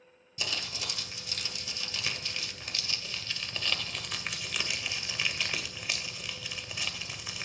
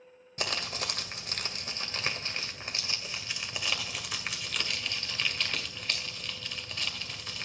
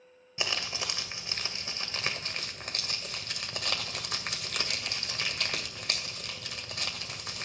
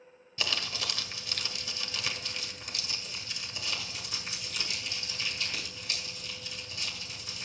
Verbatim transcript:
(no speech)